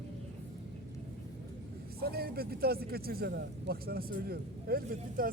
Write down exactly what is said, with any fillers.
Sen elbet bir tanesini kaçıracaksın ha. Bak sana söylüyorum. Elbet bir tanesi